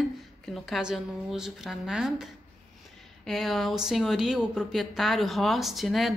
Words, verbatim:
que no caso eu não uso para nada. É o senhorio, o proprietário, host, né,